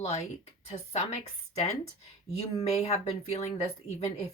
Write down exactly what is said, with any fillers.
like to some extent, you may have been feeling this even if